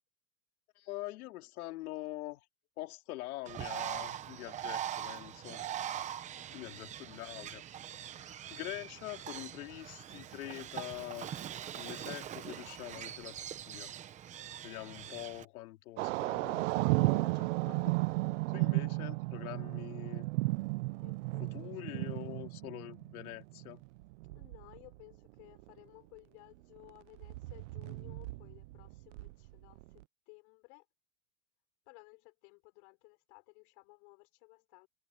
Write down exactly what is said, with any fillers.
Ma io quest'anno post laurea, un viaggetto penso, un viaggetto di laurea. Grecia con imprevisti, Creta, le sette se riusciamo anche la Sicilia. Vediamo un po' quanto si può viaggiare. Tu invece, programmi futuri o solo Venezia? No, io penso che faremo quel viaggio a Venezia a giugno, poi le prossime ce l'ho a settembre, però nel frattempo durante l'estate riusciamo a muoverci abbastanza.